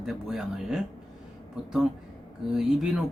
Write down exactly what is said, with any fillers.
모양을 보통 그 이비인후